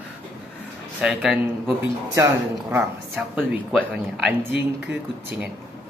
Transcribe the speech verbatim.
Saya akan berbincang dengan korang. Siapa lebih kuat sebenarnya? Anjing ke kucing kan?